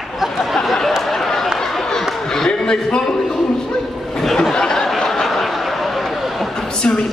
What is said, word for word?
Didn't explode, going to sleep. I'm sorry.